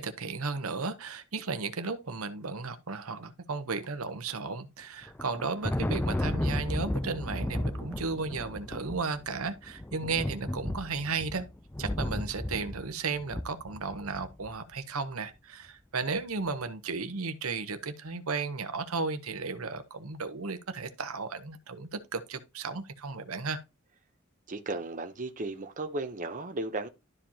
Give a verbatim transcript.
thực hiện hơn nữa, nhất là những cái lúc mà mình bận học là hoặc là cái công việc nó lộn xộn. Còn đối với cái việc mà tham gia nhóm ở trên mạng này mình cũng chưa bao giờ mình thử qua cả, nhưng nghe thì nó cũng có hay hay đó. Chắc là mình sẽ tìm thử xem là có cộng đồng nào phù hợp hay không nè. Và nếu như mà mình chỉ duy trì được cái thói quen nhỏ thôi thì liệu là cũng đủ để có thể tạo ảnh hưởng tích cực cho cuộc sống hay không vậy bạn ha? Chỉ cần bạn duy trì một thói quen nhỏ đều đặn